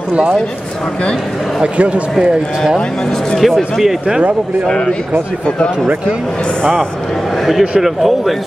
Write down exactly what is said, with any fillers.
Alive. Okay. I killed his B A ten. Killed his B A ten? Probably only because he forgot to recce. Ah, but you should have told him.